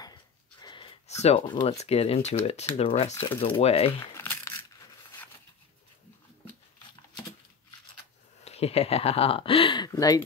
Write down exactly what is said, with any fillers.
So let's get into it the rest of the way. Yeah, nice.